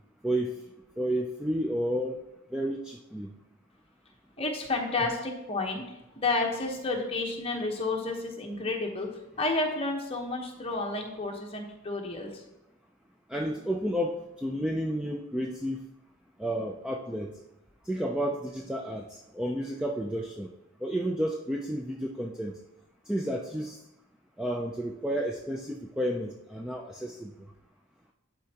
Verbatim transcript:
for a, for a free or very cheaply. It's fantastic point. The access to educational resources is incredible. I have learned so much through online courses and tutorials. And it opened up to many new creative uh, outlets. Think about digital art or musical production or even just creating video content. Things that used um, to require expensive requirements are now accessible.